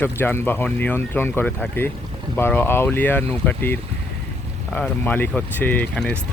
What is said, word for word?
সব যানবাহন নিয়ন্ত্রণ করে থাকে। বারো আউলিয়া নৌকাটির আর মালিক হচ্ছে এখানে